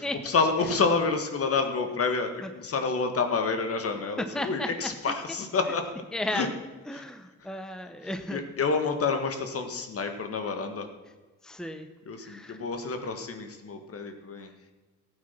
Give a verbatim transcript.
O pessoal, o pessoal a ver o segundo andar do meu prédio, começaram a levantar madeira na janela. Ui, o que é que se passa? Yeah. Uh... Eu a montar uma estação de sniper na varanda. Sim. Eu assim, que vocês aproximem-se do meu prédio que vem.